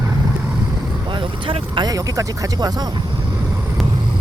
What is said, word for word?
와, 여기 차를 아예 여기까지 가지고 와서